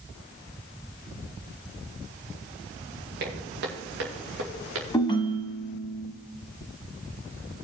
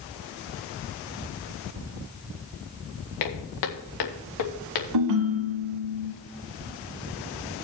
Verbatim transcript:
(no speech)